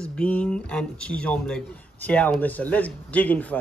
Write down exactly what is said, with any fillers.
bean and cheese omelet. Let's dig in first.